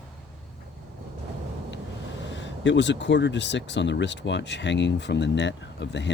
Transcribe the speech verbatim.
It was a quarter to six on the wristwatch hanging from the net of the